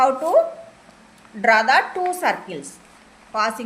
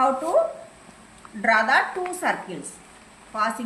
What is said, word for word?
How to draw the two circles passing